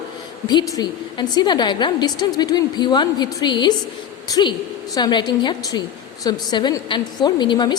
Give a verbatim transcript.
V three. And see the diagram, distance between V one, V three is three. So I am writing here three. So seven and four minimum is